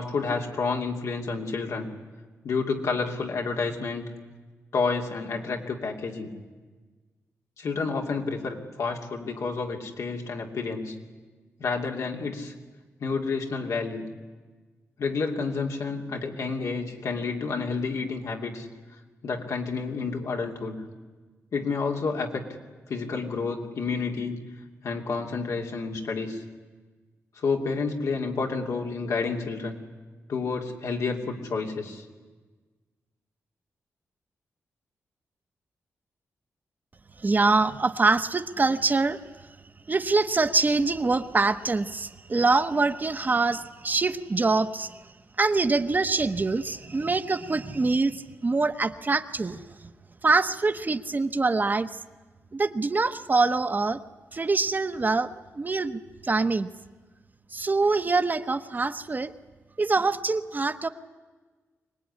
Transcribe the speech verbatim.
food has strong influence on children due to colorful advertisement, toys, and attractive packaging. Children often prefer fast food because of its taste and appearance rather than its nutritional value. Regular consumption at a young age can lead to unhealthy eating habits that continue into adulthood. It may also affect physical growth, immunity, and concentration in studies. So, parents play an important role in guiding children towards healthier food choices. Yeah, a fast food culture reflects our changing work patterns. Long working hours, shift jobs, and irregular schedules make a quick meals more attractive. Fast food fits into our lives that do not follow our traditional well meal timings. So here like a fast food is often part of